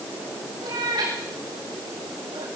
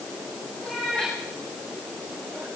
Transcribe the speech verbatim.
(no speech)